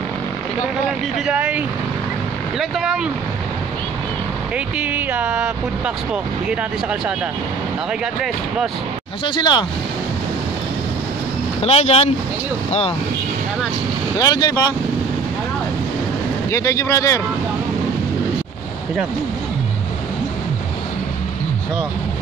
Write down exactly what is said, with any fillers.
Ito na lang bibigay. Ilan to ma'am? eighty uh, food packs po. Bigay natin sa kalsada. Okay, God bless, boss. Nasaan sila? Wala dyan? Thank you. Oh. Salamat. Wala dyan ba? Salamat. Okay, thank you brother. Good job. So